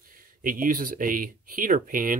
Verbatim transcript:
It uses a heater pan